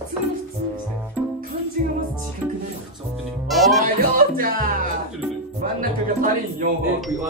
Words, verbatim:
普通の普通にして漢字がまず違くない？ああ、ようちゃん真ん中が足りんよん。